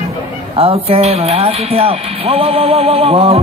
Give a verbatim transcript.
Ok, và hát tiếp theo. Wow, wow, wow, wow, wow.